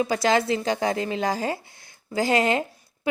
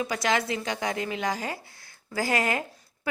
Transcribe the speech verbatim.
पचास दिन का कार्य मिला है वह है